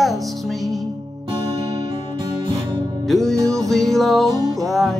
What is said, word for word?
asks me, do you feel alright?